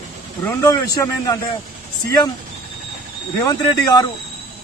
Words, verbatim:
రెండో విషయం ఏంటంటే సీఎం రేవంత్ రెడ్డి గారు